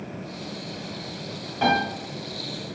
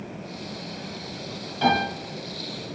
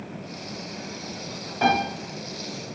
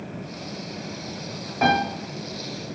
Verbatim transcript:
(no speech)